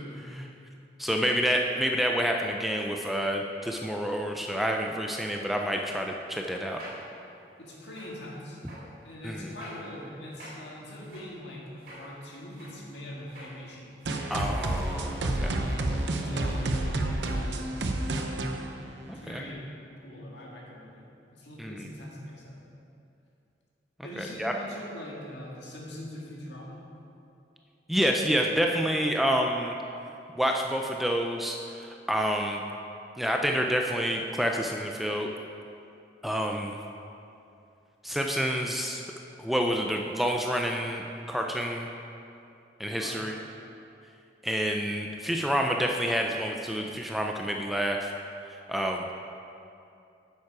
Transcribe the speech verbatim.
So maybe that maybe that will happen again with uh, this moral so I haven't really seen it, but I might try to check that out. It's pretty intense, and it's Mhm. kind of weird. It's uh, instead of being like a cartoon, it's made out of animation. Oh, okay. Yeah, it's Okay. pretty cool though. I, I recommend it. It's a little, it's Mm, intense, like I said. Have you okay. seen Yeah. cartoons like uh, The Simpsons or Futurama? Yes, yes, definitely um watch both of those. Um yeah, I think they're definitely classics in the field. Um Simpsons, what was it, the longest running cartoon in history? And Futurama definitely had its moments too. Futurama could make me laugh. Um